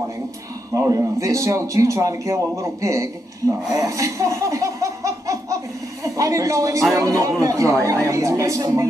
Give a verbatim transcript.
Oh, yeah. This showed you trying to kill a little pig. No. I didn't know anything. I am not going to cry. I am